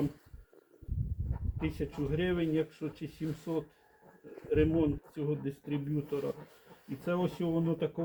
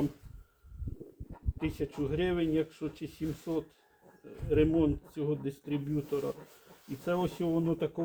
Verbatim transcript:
тисячу гривень, якщо чи сімсот ремонт цього дистриб'ютора. І це ось воно таке